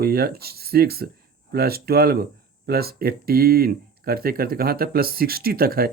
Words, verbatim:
Six plus twelve plus eighteen करते करते कहाँ तक प्लस सिक्सटी तक है।